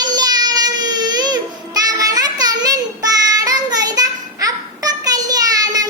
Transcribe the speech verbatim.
തവള കണ്ണൻ പാടം കൊയ്ത അപ്പ കല്യാണം.